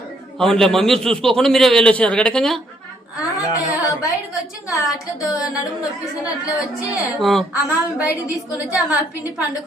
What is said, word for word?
అవునులేమ్మా, మీరు చూసుకోకుండా మీరే వెళ్ళొచ్చినారు గడకంగా? బయటకు వచ్చి అట్లా నడుము నొప్పిస్తున్న అట్లా వచ్చి ఆ మామ బయటకు తీసుకొని వచ్చి ఆ మా పిండి పండుగ